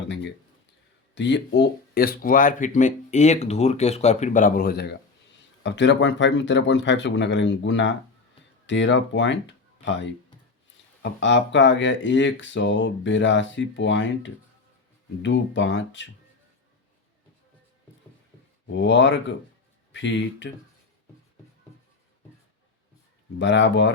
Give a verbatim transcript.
देंगे तो ये ओ स्क्वायर फीट में एक धूर के स्क्वायर फीट बराबर हो जाएगा। अब तेरह पॉइंट फाइव में तेरह पॉइंट फाइव से गुना करेंगे, गुना तेरह पॉइंट फाइव। अब आपका आ गया एक सौ बिरासी पॉइंट दो पाँच वर्ग फीट बराबर